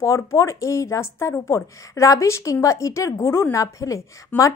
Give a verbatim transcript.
পরপর এই রাস্তার উপর রাবিশ কিংবা ইটের গুঁড়ো না ফেলে মাটি